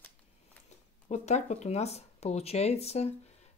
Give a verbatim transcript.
Вот так вот у нас получается